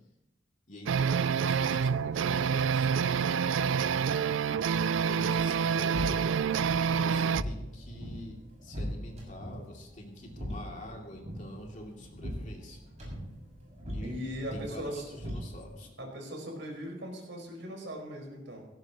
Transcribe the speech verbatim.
Y tem que se alimentar, você tem que tomar água, então é um jogo de sobrevivência. E, e a, pessoa, a pessoa sobrevive como se fosse o dinossauro mesmo, então.